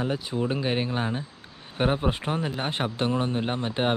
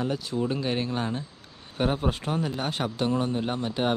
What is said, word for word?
നല്ല ചൂടും കാര്യങ്ങളാണ്. വേറെ പ്രശ്നമൊന്നുമില്ല, ശബ്ദങ്ങളൊന്നുമില്ല. മറ്റേ